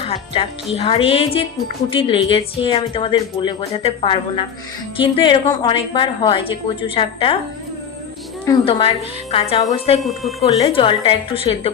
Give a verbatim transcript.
হাতটা কি হারে যে কুটকুটি লেগেছে আমি তোমাদের বলে বোঝাতে পারবো না। কিন্তু এরকম অনেকবার হয় যে কচু শাকটা তোমার কাঁচা অবস্থায় কুটকুট করলে জলটা একটু সেদ্ধ